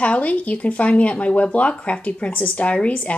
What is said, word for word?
Pally. You can find me at my weblog, Crafty Princess Diaries,